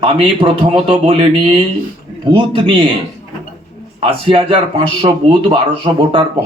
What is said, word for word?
আমি প্রথমত বলিনি বুথ নিয়ে আশি হাজার পাঁচশো বুথ বারোশো ভোটার